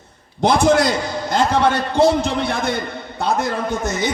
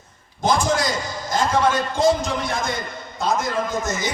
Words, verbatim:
বছরে একেবারে কম জমি যাদের, তাদের অন্তত